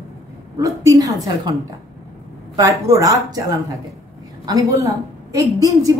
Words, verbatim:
পুরো তিন হাজার ঘন্টা, প্রায় পুরো রাত চালান থাকে। আমি বললাম একদিন জীবন